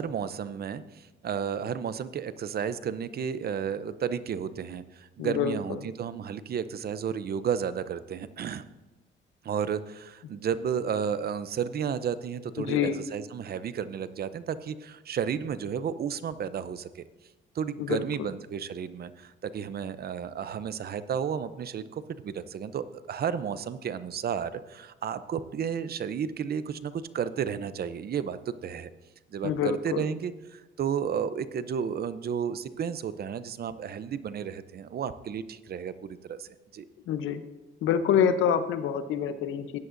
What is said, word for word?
हर मौसम में अ, हर मौसम के एक्सरसाइज़ करने के अ, तरीके होते हैं। गर्मियाँ होती बिल्कुल। हैं तो हम हल्की एक्सरसाइज़ और योगा ज़्यादा करते हैं। और जब अ अ, सर्दियाँ आ जाती हैं तो थोड़ी जी, एक्सरसाइज़ हम हैवी करने लग जाते हैं ताकि शरीर में जो है वो ऊष्मा पैदा हो सके, थोड़ी गर्मी बिल्कुल। बन सके शरीर में ताकि हमें अ, हमें सहायता हो, हम अपने शरीर को फिट भी रख सकें। तो हर मौसम के अनुसार आपको अपने शरीर के लिए कुछ न कुछ करते रहना चाहिए, ये बात तो तय है। जब आप करते बिल्कुल। रहेंगे तो अ, एक जो अ, जो सीक्वेंस होता है ना जिसमें आप हेल्दी बने रहते हैं, वो आपके लिए ठीक रहेगा पूरी तरह से। जी। जी, बिल्कुल ये तो आपने बहुत ही बेहतरीन चीज़